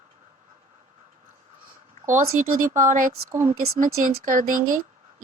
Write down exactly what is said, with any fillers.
cos E to the power x को हम किस में चेंज कर देंगे,